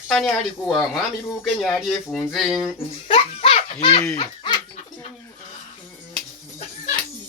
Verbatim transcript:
Ani alikuwa mwami Bukenya aliyefunze.